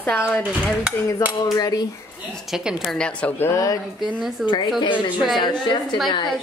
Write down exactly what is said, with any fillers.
salad and everything is all ready. This chicken turned out so good. Oh my goodness, it looks Trey so good. Trey came and was our chef tonight.